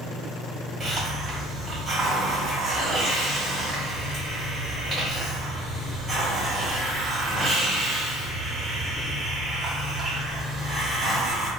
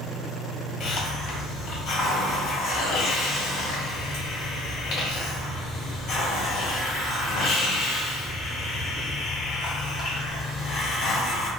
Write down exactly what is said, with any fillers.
(no speech)